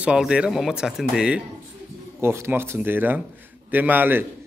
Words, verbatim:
Sual deyirəm, amma çətin deyil. Qorxutmaq üçün deyirəm. Deməli,